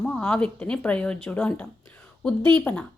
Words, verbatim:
ఆ వ్యక్తిని ప్రయోజ్యుడు అంటాం. ఉద్దీపన